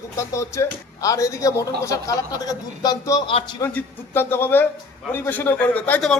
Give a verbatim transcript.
দুর্দান্ত হচ্ছে। আর এদিকে মটন কষার কালারটা থেকে দুর্দান্ত, আর চিরঞ্জিত দুর্দান্ত ভাবে পরিবেশনও করবে, তাই তো?